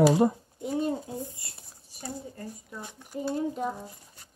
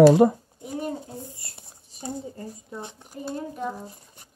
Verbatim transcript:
oldu? Benim üç. Şimdi üç, dört. Benim dört.